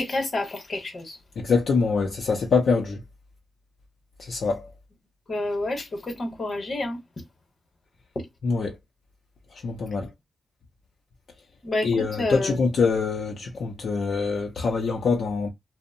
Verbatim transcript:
cas, ça apporte quelque chose. Exactement, ouais, c'est ça, c'est pas perdu. C'est ça. Euh, ouais, je peux que t'encourager, hein. Ouais, franchement pas mal. Bah Et écoute, euh, toi, tu euh, comptes, euh, tu comptes euh, travailler encore dans